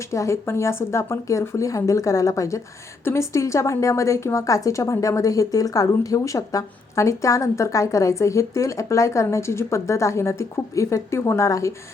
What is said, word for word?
गोष्टी आहेत, पण यासुद्धा आपण केअरफुली हँडल करायला पाहिजेत. तुम्ही स्टीलच्या भांड्यामध्ये किंवा काचेच्या भांड्यामध्ये हे तेल काढून ठेवू शकता आणि त्यानंतर काय करायचं, हे तेल अप्लाय करण्याची जी पद्धत आहे ना ती खूप इफेक्टिव्ह होणार आहे.